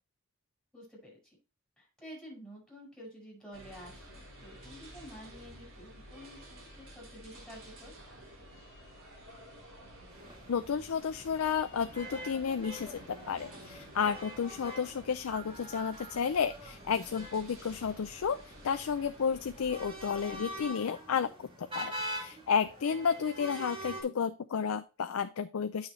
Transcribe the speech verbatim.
বুঝতে পেরেছি। তো এই যে নতুন কেউ যদি দলে আসে, প্রথম দিকে মানিয়ে নিতে কোন বিষয়টা সবচেয়ে বেশি কার্যকর? নতুন সদস্যরা আ দ্রুত টিমে মিশে যেতে পারে। আর নতুন সদস্যকে স্বাগত জানাতে চাইলে একজন অভিজ্ঞ সদস্য তার সঙ্গে পরিচিতি ও দলের রীতি নিয়ে আলাপ করতে পারে। একদিন বা দুই দিন হালকা একটু গল্প করা বা আড্ডার পরিবেশ